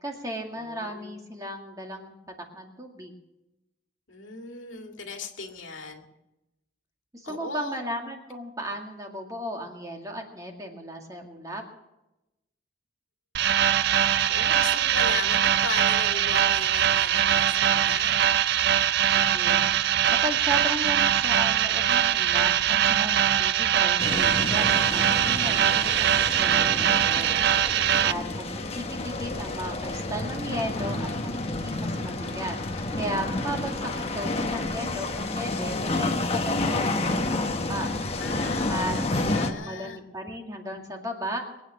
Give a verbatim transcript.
Kasi marami silang dalang patak ng tubig. Hmm, interesting 'yan. Gusto mo bang Oo, malaman kung paano nabubuo ang yelo at niyebe mula sa ulap? oo, gusto kong malaman kung paano nabubuo ang yelo at niyebe mula sa ulap. Sige. Kapag sobrang lamig sa loob ng ulap, ang singaw ng tubig ay umiiyak at nagiging maliit ang kristal ng yelo. At kung nagpipikit ang mga kristal ng yelo ay nagiging mas mabigat. Kaya bumabagsak ito bilang yelo o niyebe habang tumatagal ang panahon. Ah, At kung ganun pala. malamig pa rin hanggang sa baba,